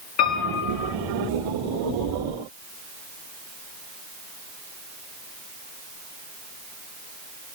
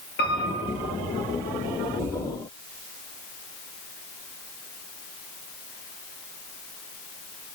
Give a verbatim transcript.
(no speech)